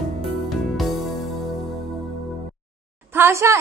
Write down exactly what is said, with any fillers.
Pasha